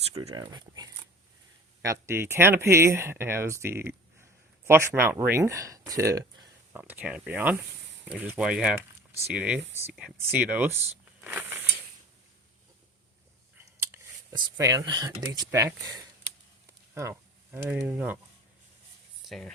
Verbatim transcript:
screwdriver with me. Got the canopy as the flush mount ring to mount the canopy on, which is why you have to see, see, see those. This fan dates back, oh, I don't even know. It's there.